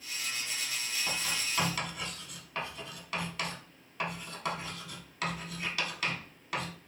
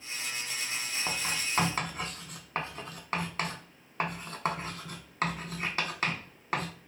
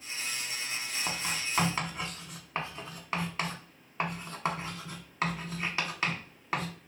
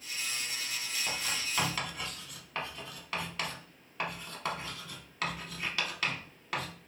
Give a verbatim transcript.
(no speech)